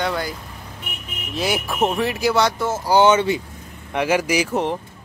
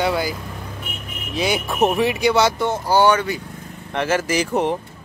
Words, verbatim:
भाई ये कोविड के बाद तो और भी अगर देखो